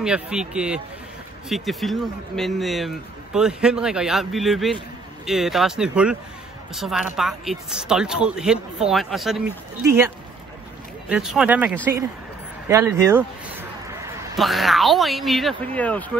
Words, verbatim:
Jeg fik, øh, fik det filmet, men øh, både Henrik og jeg, vi løb ind, øh, der var sådan et hul, og så var der bare et ståltråd hen foran, og så er det mit, lige her. Jeg tror endda, man kan se det. Jeg er lidt hævet. Brager ind i det, fordi jeg jo sgu